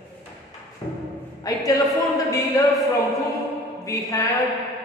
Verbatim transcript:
I telephoned the dealer from whom we had